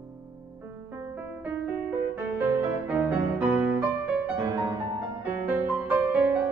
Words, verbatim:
(no speech)